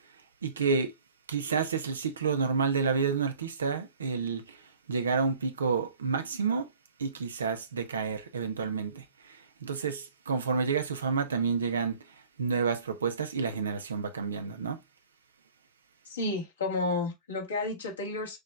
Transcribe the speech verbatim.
y que quizás es el ciclo normal de la vida de un artista, el llegar a un pico máximo y quizás decaer eventualmente. Entonces, conforme llega su fama, también llegan nuevas propuestas y la generación va cambiando, ¿no? Sí, como lo que ha dicho Taylor